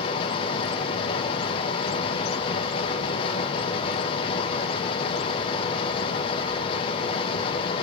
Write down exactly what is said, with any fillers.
(no speech)